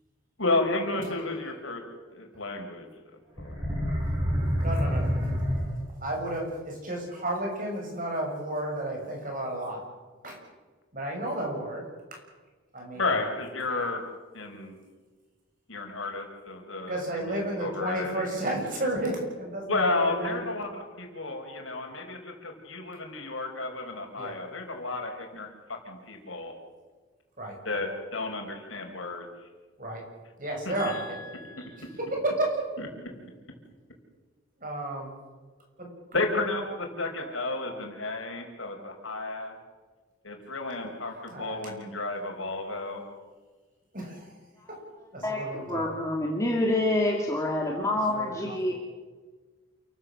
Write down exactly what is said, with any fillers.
Well, English isn't your first language. No, no, no. I would have, it's just harlequin is not a word that I think about a lot. But I know that word. I mean. Correct, because you're in, you're an artist of the. Because I live in the twenty-first century. Well, there's a lot of people, you know, and maybe it's just because you live in New York, I live in Ohio. Yeah. There's a lot of ignorant fucking people. Right. That don't understand words. Right. Yes, there are. um. They pronounce the second O as an A, so it's a high. It's really uncomfortable when you drive a Volvo. Or hermeneutics or etymology.